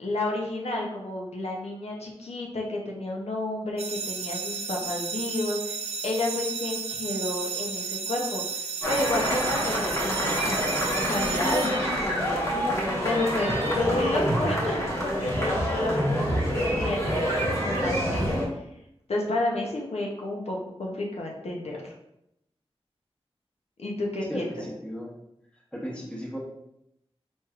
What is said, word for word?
la original, como la niña chiquita que tenía un nombre, que tenía a sus papás vivos, ella fue quien quedó en ese cuerpo. Pero de igual forma, pues el, el muerto no sabía algo, no sabía, pero fue, fue muy loco, porque no, no entendía que como tal origen. Entonces para mí sí fue como un poco complicado entenderlo. ¿Y tú qué Sí, al piensas? principio, al principio sí fue